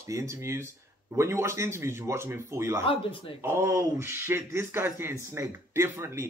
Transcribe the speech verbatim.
the interviews. When you watch the interviews, you watch them in full. You're like, I've been snaked. Oh shit, this guy's getting snaked differently.